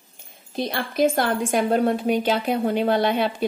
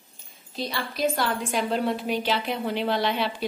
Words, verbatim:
कि आपके साथ दिसंबर मंथ में क्या क्या होने वाला है आपकी